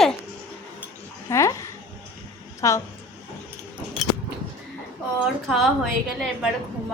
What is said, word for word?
হ্যাঁ খাও। ওর খাওয়া হয়ে গেলে এবার ঘুমা